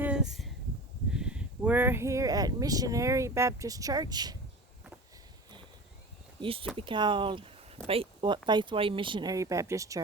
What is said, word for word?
is. We're here at Missionary Baptist Church. Used to be called Faith, what, Faithway Missionary Baptist Church.